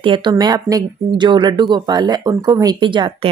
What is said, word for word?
तो मैं अपने जो लड्डू गोपाल है उनको वहीं पे जाते हैं।